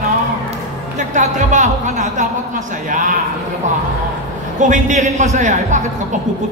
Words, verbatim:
No? Nagtatrabaho ka na, dapat masaya ang trabaho. Kung hindi rin masaya, eh, bakit ka pa pupunta?